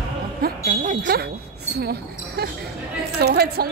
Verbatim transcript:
橄榄球？什么？怎么会冲？